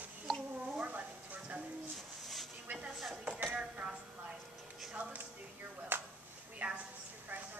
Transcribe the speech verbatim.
or loving towards others. Be with us as we carry our cross in life and help us do your will. We ask this through Christ our